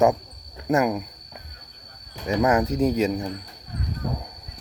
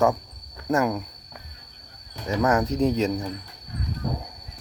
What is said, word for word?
ต็อปนั่งแต่มาที่นี่เย็นครับ